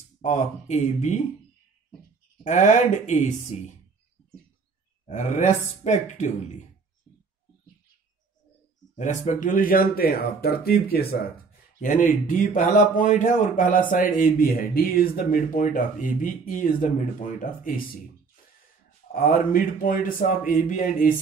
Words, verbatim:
of A B and A C respectively. Respectively जानते हैं आप तरतीब के साथ, यानी डी पहला पॉइंट है और पहला साइड ए बी है. D is the mid point of A B, E is the mid point of ए सी. और mid points of A B and A C